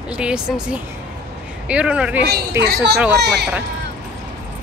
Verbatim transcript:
D S M C ಇವರು ನೋಡ್ರಿ D S M C work ಮಾಡ್ತಾರೆ.